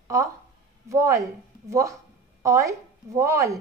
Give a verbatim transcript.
a wall, w all wall.